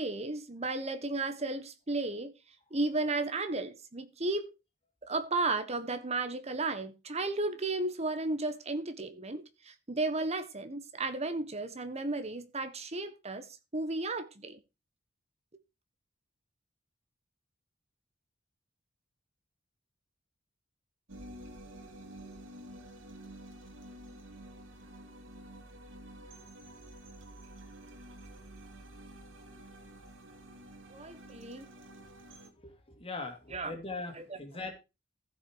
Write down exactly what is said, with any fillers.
space by letting ourselves play even as adults. We keep a part of that magic alive. Childhood games weren't just entertainment, they were lessons, adventures, and memories that shaped us who we are today. Joyfully, Yeah, Yeah, it uh, exact